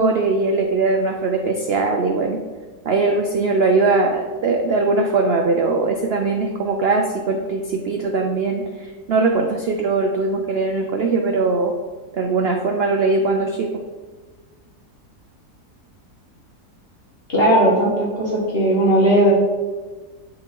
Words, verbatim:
y él le quería dar una flor especial y bueno, ahí el ruiseñor lo ayuda de, de alguna forma, pero ese también es como clásico, el Principito también, no recuerdo si lo, lo tuvimos que leer en el colegio, pero de alguna forma lo leí cuando chico. Claro, tantas cosas que uno lee